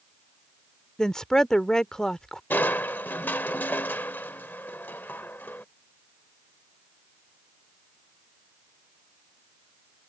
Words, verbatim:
Then spread the red cloth